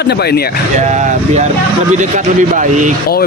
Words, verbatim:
Apa ini ya? Ya biar lebih dekat lebih baik. Oh,